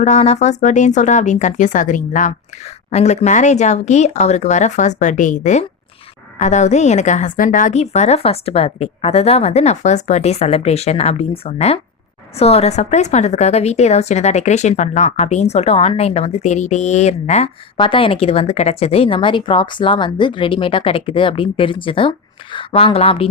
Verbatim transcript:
ஆனால் ஃபர்ஸ்ட் பர்த்டேன்னு சொல்கிறா அப்படின்னு கன்ஃபியூஸ் ஆகுறீங்களா? எங்களுக்கு மேரேஜ் ஆகி அவருக்கு வர ஃபர்ஸ்ட் பர்த்டே இது. அதாவது எனக்கு ஹஸ்பண்ட் ஆகி வர ஃபர்ஸ்ட் பர்த்டே, அதை தான் வந்து நான் ஃபர்ஸ்ட் பர்த்டே செலிப்ரேஷன் அப்படின்னு சொன்னேன். ஸோ அவரை சர்ப்ரைஸ் பண்ணுறதுக்காக வீட்டில் ஏதாவது சின்னதாக டெக்கரேஷன் பண்ணலாம் அப்படின்னு சொல்லிட்டு ஆன்லைனில் வந்து தேடிட்டே இருந்தேன். பார்த்தா எனக்கு இது வந்து கிடச்சிது. இந்த மாதிரி ப்ராப்ஸ்லாம் வந்து ரெடிமேடாக கிடைக்குது அப்படின்னு தெரிஞ்சது வாங்கலாம் அப்படின்னு